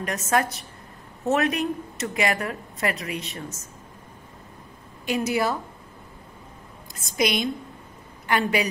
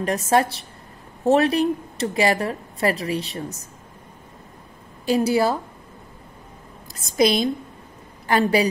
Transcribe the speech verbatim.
under such holding together federations. India, Spain and Belgium